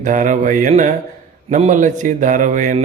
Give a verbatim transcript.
ಧಾರಾವಾಹಿಯನ್ನು ನಮ್ಮ ಲಚ್ಚಿ ಧಾರಾವಾಹಿಯನ್ನು